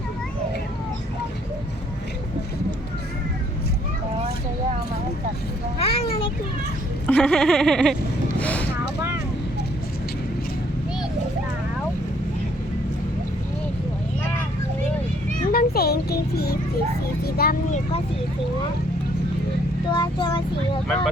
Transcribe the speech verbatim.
อ๋อจะย่าเอามาให้จัดที่บ้านอ่าเงินในคืนขาวบ้างนี่ขาวนี่สวยมากเลยต้องใส่กางเกงสีสีสีสีดำนี่ก็สีสีตัวตัวสี